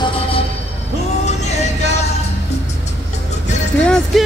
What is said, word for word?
Muñeca. Tienes que